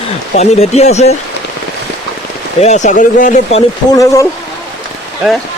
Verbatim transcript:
পানী ভেটি আছে। এয়া ছাগলী গঁৰালটোত পানী ফুল হৈ গ'ল।